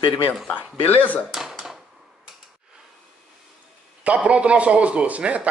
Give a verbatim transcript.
experimentar, beleza? Tá pronto o nosso arroz doce, né? Tá